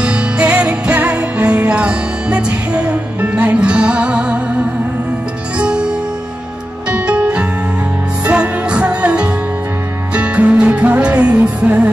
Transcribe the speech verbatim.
Ewig bleibe ich auch mit dir in mein hart. Van geluk kon ik al leven.